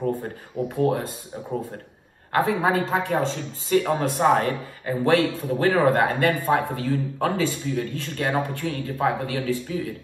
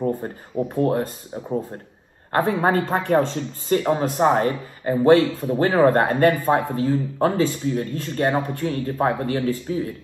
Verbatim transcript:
Crawford or Portis or Crawford. I think Manny Pacquiao should sit on the side and wait for the winner of that and then fight for the undisputed. He should get an opportunity to fight for the undisputed.